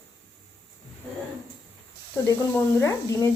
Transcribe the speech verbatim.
তো দেখুন বন্ধুরা, ডিমের